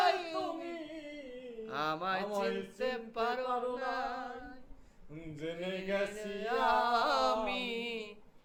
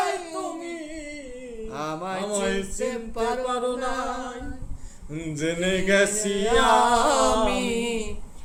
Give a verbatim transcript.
তুমি আমায় চিনতে পারো না, জেনে গেছি আমি